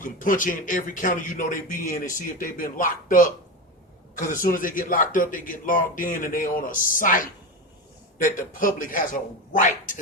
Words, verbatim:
You can punch in every county you know they be in and see if they've been locked up. Because as soon as they get locked up, they get logged in and they on a site that the public has a right to